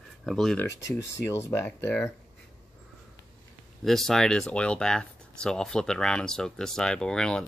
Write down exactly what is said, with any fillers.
I believe there's two seals back there. This side is oil bathed, so I'll flip it around and soak this side, but we're going to let